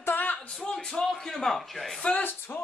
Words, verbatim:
That's what I'm talking about. First talk.